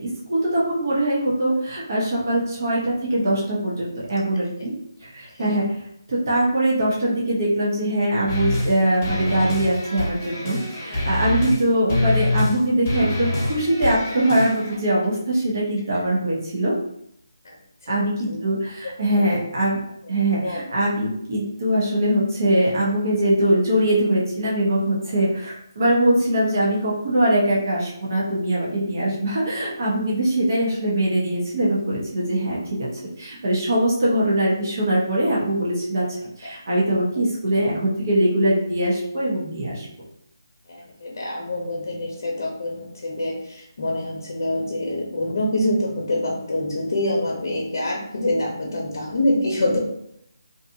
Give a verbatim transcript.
School তো তখন মনে হয় হতো আ সকাল ছয়টা থেকে দশটা পর্যন্ত এমন আরকি। হ্যাঁ, হ্যাঁ। তো তারপরে দশটা র দিকে দেখলাম যে হ্যাঁ, আম্মু অ্যা মানে দাঁড়িয়ে আছে আমার জন্য। আ আমি কিন্তু মানে আম্মুকে দেখে একদম খুশিতে আত্মহারার মতো যে অবস্থা সেটা কিন্তু আমার হয়েছিল। আচ্ছা, আমি বুঝতে কিন্তু হ্যাঁ, আম হ্যাঁ, হ্যাঁ। হুম, আমি কিন্তু আসলে হচ্ছে আম্মুকে যে দ জড়িয়ে ধরেছিলাম এবং হচ্ছে মানে বলছিলাম যে, "আমি কখনো আর একা, একা আসবো না। তুমি আমাকে নিয়ে আসবা।" আম্মু কিন্তু সেটাই আসলে মেনে নিয়েছিল এবং বলেছিল যে, "হ্যাঁ, ঠিক আছে।" মানে সমস্ত ঘটনা আরকি শোনার পরে আম্মু বলেছিল, "আচ্ছা, আমি তোমাকে স্কুলে এখন থেকে রেগুলার দিয়ে আসবো এবং নিয়ে আসবো।" হ্যাঁ, এটা আম্মুর মধ্যে নিশ্চয়ই তখন হচ্ছে যে মনে হচ্ছিল যে অন্য কিছু তো হতে পারত। যদি আমার মেয়েকে আর খুঁজে না পেতাম তাহলে কি হতো?